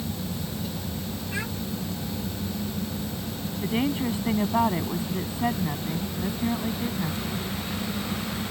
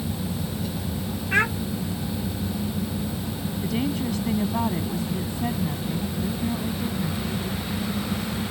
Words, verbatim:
The dangerous thing about it was that it said nothing, but apparently did nothing.